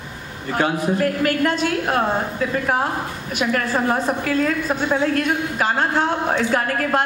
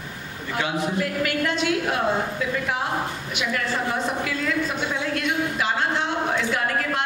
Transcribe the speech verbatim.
मेघना जी, दीपिका, शंकर एहसान, सबके लिए सबसे पहले ये जो गाना था, इस गाने के बाद